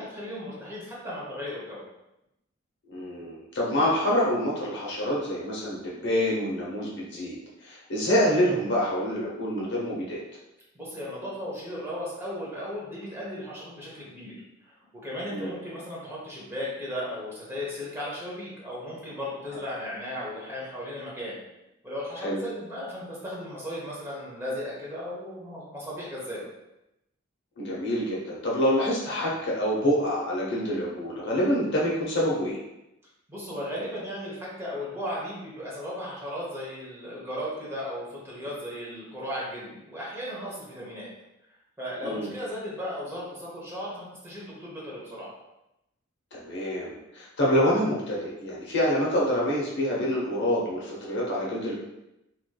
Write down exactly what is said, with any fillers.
تخليهم مرتاحين حتى مع تغير الجو. إمم، طب مع الحر والمطر الحشرات زي مثلًا الدبان والناموس بتزيد، إزاي أقللهم بقى حوالين العجول من غير مبيدات؟ بُص، هي النضافة وشيل الروث أول بأول دي بتقلل الحشرات بشكل كبير، وكمان أنت إمم، ممكن مثلًا تحط شباك كده أو ستاير سلك على الشبابيك، أو ممكن برضه تزرع نعناع وريحان حوالين المكان، ولو الحشرات حلو، زادت بقى فأنت استخدم مصايد مثلًا لازقة كده أو م مصابيح جذابة. جميل جدًا. طب لو لاحظت حَكّ أو بقع على جلد العجول، غالبًا ده بيكون سببه إيه؟ بُص، هو غالبًا يعني الحَكّة أو البقعة دي بيبقى سببها حشرات زي ال الجراد كده أو فطريات زي الكراع الجلدي، وأحيانًا نقص الفيتامينات. فلو إمم، المشكلة زادت بقى أو ظهر تساقط شعر فأنت استشير دكتور بيطري بسرعة. تمام. طب لو أنا مبتدئ، يعني في علامات أقدر أميّز بيها بين الأوراد والفطريات على جلد العجول؟